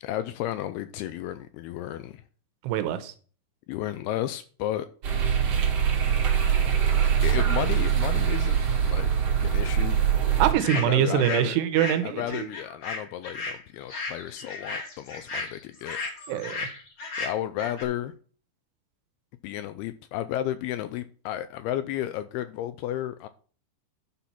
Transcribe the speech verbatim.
I would just play on an elite team. You were you were in Way less. you were in less, but if money if money isn't like an issue, Obviously, I'd money rather isn't I'd an issue. rather You're an I'd N B A rather team. yeah, I know, but like you know you know players still want the most money they could get. Yeah, yeah, Yeah, I would rather be an elite. I'd rather be an elite. I, I'd rather be a, a good role player